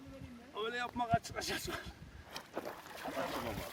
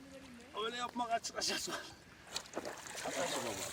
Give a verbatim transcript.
Öyle yapmak açık aşağısı var. Açık baba.